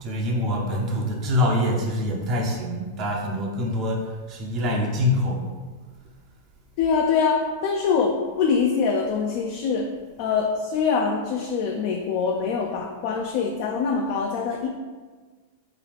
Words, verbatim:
就是英国本土的制造业其实也不太行，大家很多更多是依赖于进口。对呀，对呀，但是我不理解的东西是，呃，虽然就是美国没有把关税加到那么高，加到一